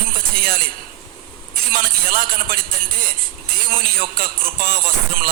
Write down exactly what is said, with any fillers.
చేయాలి. ఇది మనకి ఎలా కనపడిద్దంటే దేవుని యొక్క కృపా వస్త్రంలా